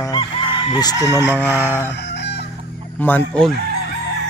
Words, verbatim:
gusto ng mga month old